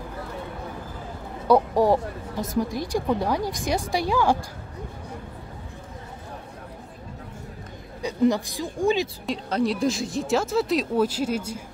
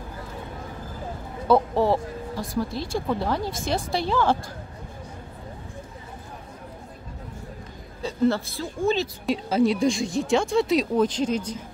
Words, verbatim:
О-о, посмотрите, куда они все стоят. На всю улицу. Они даже едят в этой очереди.